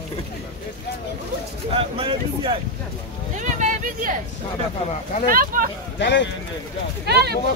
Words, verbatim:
Maya Bizier. Maya Bizier.